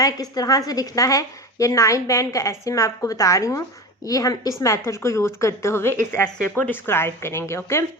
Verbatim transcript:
किस तरह से लिखना है। ये नाइन बैंड का ऐसे मैं आपको बता रही हूँ। ये हम इस मेथड को यूज़ करते हुए इस ऐसे को डिस्क्राइब करेंगे। ओके।